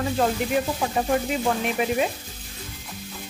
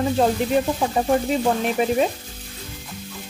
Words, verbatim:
जल्दी भी आपको फटाफट भी बनई पारे।